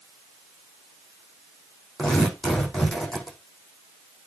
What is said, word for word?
(no speech)